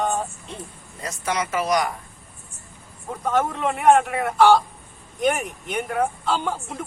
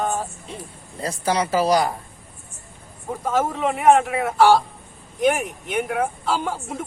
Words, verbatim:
లేస్తానంటావా? ఇప్పుడు తాగురులోని అంటాడు కదా, ఏది ఏందిరా అమ్మ గుండు